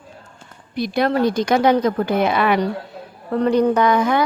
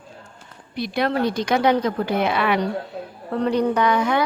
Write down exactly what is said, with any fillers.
Bidang Pendidikan dan Kebudayaan, Pemerintahan